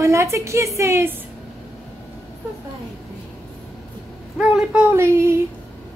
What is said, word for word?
And lots of kisses. Bye-bye. Roly-poly.